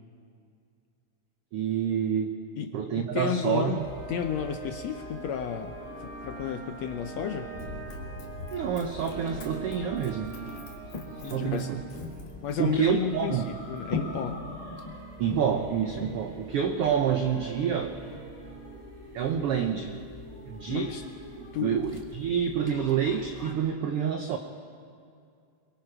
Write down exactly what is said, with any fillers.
E, e proteína da algum, soja. Tem algum nome específico para a proteína da soja? Não, é só apenas proteína mesmo. Só mas, mas é o que eu tomo é em pó. Em pó, isso, em pó. O que eu tomo hoje em dia é um blend de, de proteína do leite e proteína da soja.